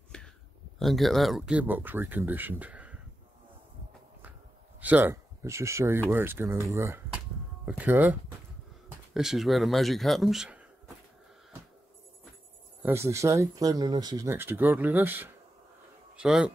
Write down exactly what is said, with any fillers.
and get that gearbox reconditioned. So let's just show you where it's going to uh, occur. This is where the magic happens. As they say, cleanliness is next to godliness. So